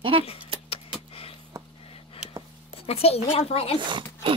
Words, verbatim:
That's it, he's a bit on fire then.